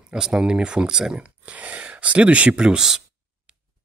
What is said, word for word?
основными функциями. Следующий плюс.